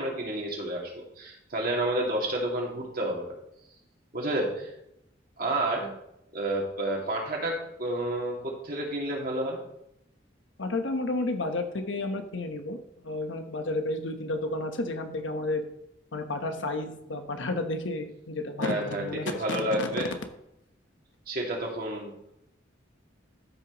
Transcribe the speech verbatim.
আমরা কিনে নিয়ে চলে আসবো, তাহলে আর আমাদের দশটা দোকান ঘুরতে হবে না, বোঝা যাবে। আর পাঁঠাটা কোত্থেকে কিনলে ভালো হয়? পাঁঠাটা মোটামুটি বাজার থেকেই আমরা কিনে নিব। এখানে বাজারে বেশ দুই তিনটা দোকান আছে যেখান থেকে আমাদের মানে পাঁঠার সাইজ বা পাঁঠাটা দেখে যেটা দেখে ভালো লাগবে সেটা তখন